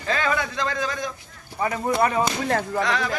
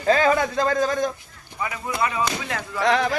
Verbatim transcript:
এ হড়া দিদা বাইরে বাইরে যাও আরে মু আরে ফুলে আসু